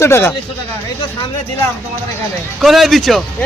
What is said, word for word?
টাকা। কোথায় দিচ্ছ?